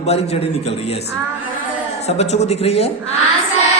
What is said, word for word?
बारीक जड़ें निकल रही है ऐसी। सब बच्चों को दिख रही है?